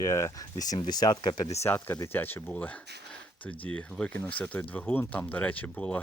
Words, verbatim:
вісімдесятка, п'ятдесятка дитячі були. Тоді викинувся той двигун, там, до речі, було